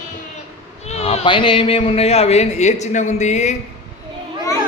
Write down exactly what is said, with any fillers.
ఆ పైన ఏమేమి ఉన్నాయో అవి ఏది చిన్నగా ఉంది?